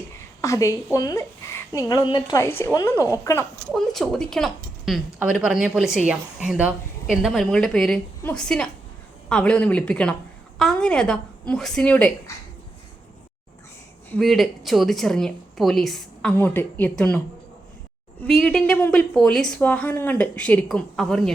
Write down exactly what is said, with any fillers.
അതെ, ഒന്ന് നിങ്ങളൊന്ന് ട്രൈ ചെയ്, ഒന്ന് നോക്കണം, ഒന്ന് ചോദിക്കണം. അവർ പറഞ്ഞ പോലെ ചെയ്യാം. എന്താ എന്താ മരുമകളുടെ പേര്? മുഹ്സിന. അവളെ ഒന്ന് വിളിപ്പിക്കണം. അങ്ങനെ അതാ മുഹ്സിനയുടെ വീട് ചോദിച്ചറിഞ്ഞ് പോലീസ് അങ്ങോട്ട് എത്തുന്നു. വീടിൻ്റെ മുമ്പിൽ പോലീസ് വാഹനം കണ്ട് ശരിക്കും അവർ